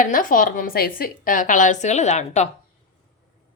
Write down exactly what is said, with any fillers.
വരുന്ന four M M size കളേഴ്സുകൾ ഇതാണ് കേട്ടോ.